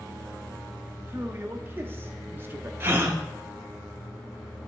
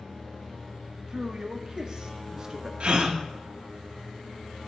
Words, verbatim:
Through your kiss, Mister Benson.